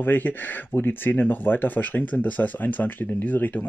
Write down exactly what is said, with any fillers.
welche, wo die Zähne noch weiter verschränkt sind. Das heißt, ein Zahn steht in diese Richtung,